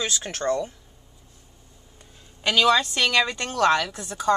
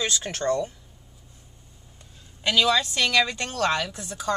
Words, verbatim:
cruise control. And you are seeing everything live because the car